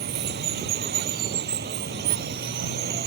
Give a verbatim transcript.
(no speech)